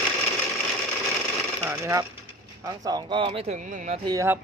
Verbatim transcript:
อ่านี่ครับทั้งสองก็ไม่ถึงหนึ่งนาทีครับ